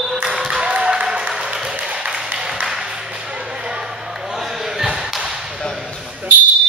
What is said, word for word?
お願いします。